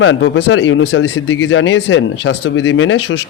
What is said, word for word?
professor Yunus Ali Siddiqui জানিয়েছেন, স্বাস্থ্যবিধি মেনে সুষ্ঠু